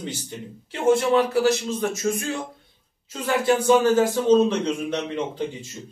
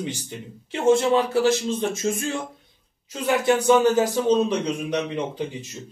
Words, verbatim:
isteniyor. Ki hocam arkadaşımız da çözüyor. Çözerken zannedersem onun da gözünden bir nokta geçiyor.